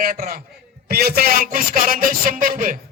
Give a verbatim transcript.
P S I अंकुश कारंडे शंभर रुपये.